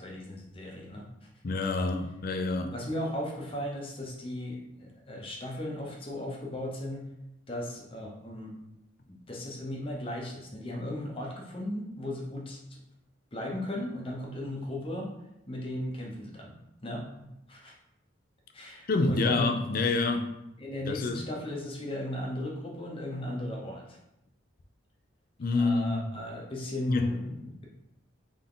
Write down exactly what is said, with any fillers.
bei diesen Serien, ne? Ja, ja, ja. Was mir auch aufgefallen ist, dass die äh, Staffeln oft so aufgebaut sind, dass, äh, um, dass das irgendwie immer gleich ist. Ne? Die haben irgendeinen Ort gefunden, wo sie gut bleiben können und dann kommt irgendeine Gruppe, mit denen kämpfen sie dann. Ne? Stimmt, ja, ja, ja. In der das nächsten ist... Staffel ist es wieder irgendeine andere Gruppe und irgendein anderer Ort. Mhm. Äh, äh, bisschen, ja.